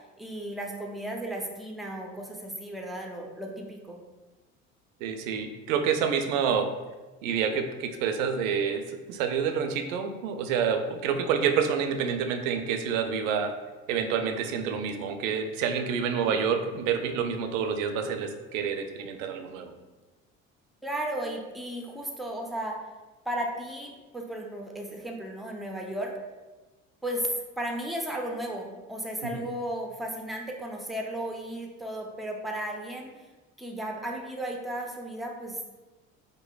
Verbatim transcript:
y las comidas de la esquina o cosas así, ¿verdad? Lo, lo típico. Sí, sí, creo que esa misma idea que, que expresas de s- salir del ranchito, o sea, creo que cualquier persona, independientemente en qué ciudad viva, eventualmente siente lo mismo, aunque sea alguien que vive en Nueva York, ver lo mismo todos los días va a hacerles querer experimentar algo nuevo. Claro, y, y justo, o sea, para ti, pues por ejemplo, ese ejemplo, ¿no? En Nueva York, pues para mí es algo nuevo, o sea, es Ujú. algo fascinante conocerlo, ir, todo, pero para alguien que ya ha vivido ahí toda su vida, pues